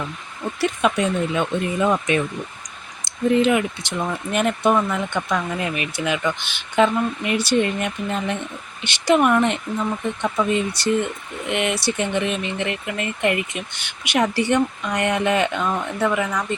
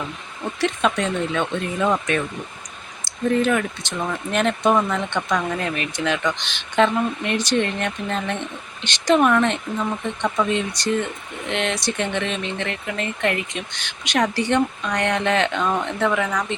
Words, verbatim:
ഒത്തിരി കപ്പയൊന്നുമില്ല, ഒരു കിലോ കപ്പയേ ഉള്ളൂ. ഒരു കിലോ അടുപ്പിച്ചുള്ളൂ. ഞാൻ എപ്പോൾ വന്നാലും കപ്പ അങ്ങനെയാണ് മേടിക്കുന്നത് കേട്ടോ. കാരണം മേടിച്ച് കഴിഞ്ഞാൽ പിന്നെ അല്ല ഇഷ്ടമാണ് നമുക്ക് കപ്പ വേവിച്ച് ചിക്കൻ കറിയോ മീൻ കറിയൊക്കെ ഉണ്ടെങ്കിൽ കഴിക്കും. പക്ഷെ അധികം ആയാൽ എന്താ പറയുക, ആ